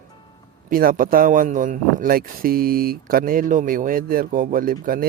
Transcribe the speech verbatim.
pinapatawan nun, like si Canelo, Mayweather, Kovalev, Canelo